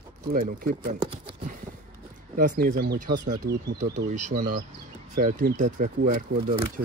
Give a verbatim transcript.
tulajdonképpen azt nézem, hogy használati útmutató is van a feltüntetve kú er kóddal, úgyhogy